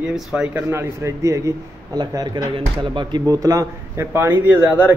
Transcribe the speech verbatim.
ये भी सफाई करने वाली फ्रिज दी हैगी, अल्लाह खैर करेगा इंशाल्लाह। बाकी बोतलां पानी दी ज़्यादा